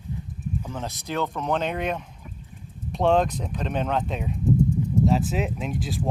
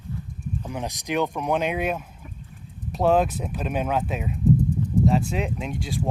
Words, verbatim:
I'm gonna steal from one area plugs and put them in right there. That's it. And then you just walk